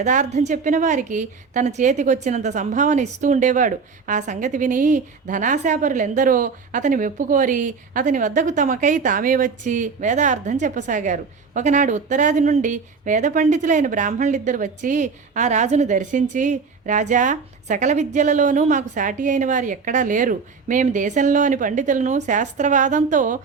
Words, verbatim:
యథార్థం చెప్పిన వారికి తన చేతికొచ్చినంత సంభావన ఇస్తూ ఉండేవాడు. ఆ సంగతి విని ధనాశాపరులెందరో అతని వెప్పుకోరి అతని వద్దకు తమకై తామే వచ్చి వేదార్థం చెప్పసాగారు. ఒకనాడు ఉత్తరాది నుండి వేద పండితులైన బ్రాహ్మణులిద్దరు వచ్చి ఆ రాజును దర్శించి, రాజా, సకల విద్యలలోనూ మాకు సాటి అయిన వారు ఎక్కడా లేరు. మేము దేశంలోని పండితులను శాస్త్రవాదంతో